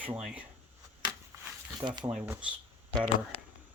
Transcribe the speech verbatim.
Definitely, definitely looks better.